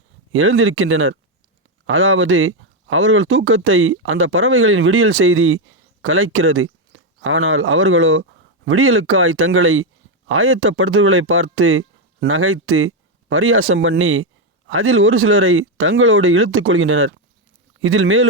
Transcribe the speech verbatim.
எழுந்திருக்கின்றனர். அதாவது அவர்கள் தூக்கத்தை அந்த பறவைகளின் விடியல் செய்தி கலைக்கிறது. ஆனால் அவர்களோ விடியலுக்காய் தங்களை ஆயத்தப்படுத்துவர்களை பார்த்து நகைத்து பரியாசம் பண்ணி அதில் ஒரு சிலரை தங்களோடு இழுத்து கொள்கின்றனர். இதில் மேலும்